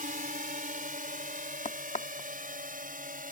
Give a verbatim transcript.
(no speech)